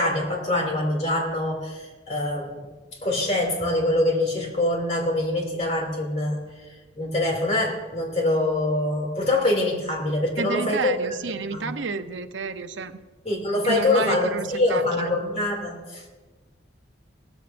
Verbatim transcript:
anni, a quattro anni, quando già hanno eh, coscienza, no, di quello che li circonda, come gli metti davanti un, un telefono, eh, non te lo... purtroppo è inevitabile, perché È non lo fai deleterio, tu. sì, è inevitabile ed è deleterio, cioè Sì, non lo è fai tu, lo normale fa che lo non si zio, lo fa la attacchino. cognata.